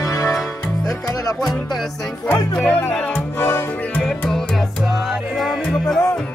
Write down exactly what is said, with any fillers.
Cerca de la puente se encuentra el naranjo cubierto de azares. Amigo Pelón.